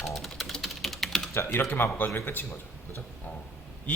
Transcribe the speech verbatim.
어. 자, 이렇게만 바꿔주면 끝인 거죠. 그죠? 어.